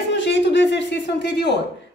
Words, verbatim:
mesmo jeito do exercício anterior.